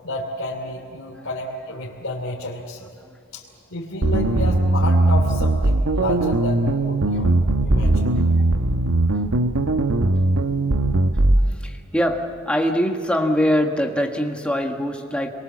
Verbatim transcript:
that can be you know, connect with the nature itself. We feel like we are part of something larger than we could ever imagine. Yep, I read somewhere the touching soil boosts like